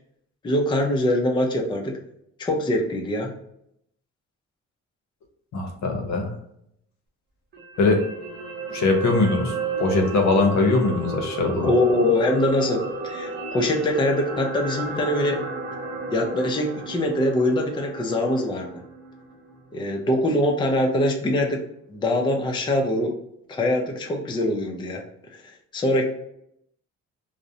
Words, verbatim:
Biz o karın üzerinde maç yapardık. Çok zevkliydi ya. Ah be abi. Böyle şey yapıyor muydunuz? Poşetle falan kayıyor muydunuz aşağı doğru? Oo, hem de nasıl. Poşetle kayardık. Hatta bizim bir tane böyle yaklaşık iki metre boyunda bir tane kızağımız vardı. E, dokuz on tane arkadaş binerdik. Dağdan aşağı doğru kayardık. Çok güzel oluyordu ya. Sonra